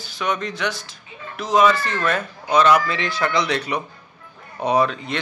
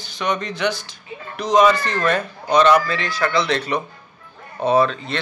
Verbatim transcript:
सो अभी just two hours ही हुए हैं और आप मेरी शक्ल देख लो और ये